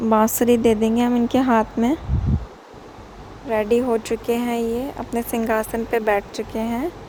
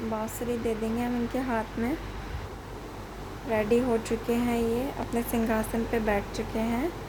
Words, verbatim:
बांसुरी दे देंगे हम इनके हाथ में। रेडी हो चुके हैं, ये अपने सिंहासन पे बैठ चुके हैं।